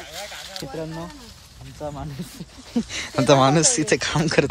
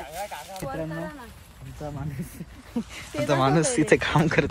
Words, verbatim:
मित्रांनो आमचा माणूस आमचा माणूस इथे काम करतो.